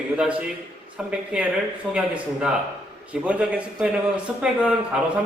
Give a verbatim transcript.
유 삼백 피엘을 소개하겠습니다. 기본적인 스펙은, 스펙은 가로